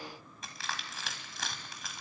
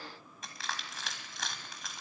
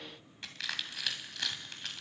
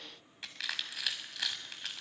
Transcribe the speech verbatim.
(no speech)